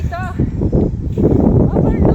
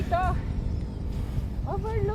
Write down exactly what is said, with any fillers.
Ito.